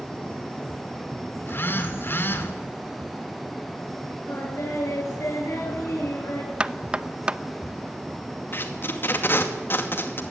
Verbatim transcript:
(no speech)